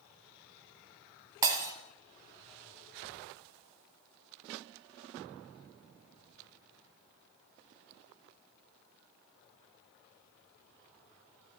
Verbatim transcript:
(no speech)